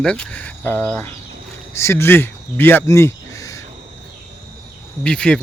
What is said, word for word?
Sidli biapni B P F